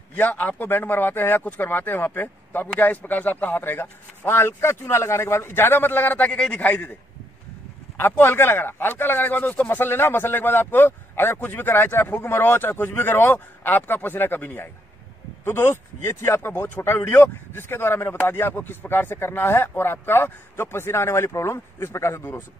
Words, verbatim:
या आपको बैंड मरवाते हैं या कुछ करवाते हैं वहां पे, तो आपको क्या इस प्रकार से आपका हाथ रहेगा। वहां हल्का चूना लगाने के बाद, ज्यादा मत लगाना ताकि कहीं दिखाई दे दे, आपको हल्का लगाना। हल्का लगाने के बाद उसको मसल लेना। मसलने के बाद आपको अगर कुछ भी कराए, चाहे फूंक मरो चाहे कुछ भी करो, आपका पसीना कभी नहीं आएगा। तो दोस्त ये थी आपका बहुत छोटा वीडियो जिसके द्वारा मैंने बता दिया आपको किस प्रकार से करना है और आपका जो पसीना आने वाली प्रॉब्लम इस प्रकार से दूर हो सकती है।